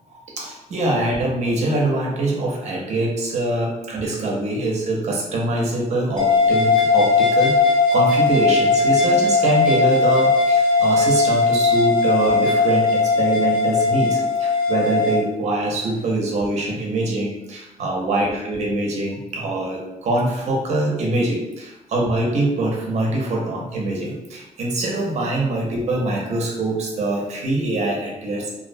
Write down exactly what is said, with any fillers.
Yeah, and a major advantage of A T X uh, Discovery is uh, customizable optimic, optical configurations. Researchers can tailor the uh, system to suit uh, different experimenters' needs, whether they require super resolution imaging, uh, wide field imaging, or confocal imaging, or multi multi-photon imaging. Instead of buying multiple microscopes, the three A I athletes